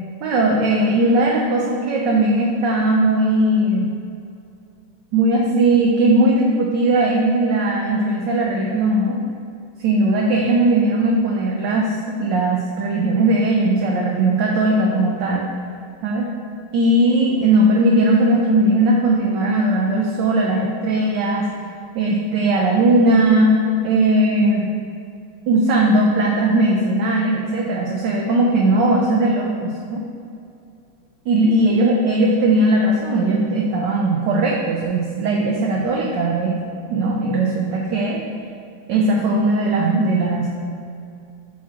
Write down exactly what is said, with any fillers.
Bueno, eh, y una de las cosas que también está muy, muy así, que es muy discutida es la influencia de la religión, ¿no? Sin duda que ellos nos vinieron a imponer las, las religiones de ellos, o sea, la religión católica como tal, ¿sabes? Y no permitieron que nuestros indígenas continuaran adorando al sol, a las estrellas, este, a la luna, eh, usando plantas medicinales, etcétera. Eso se ve como que no, eso es de locos, ¿no? Y, y ellos, ellos tenían la razón, ellos estaban correctos, es la Iglesia Católica, ¿eh? ¿No? Y resulta que esa fue una de las, de las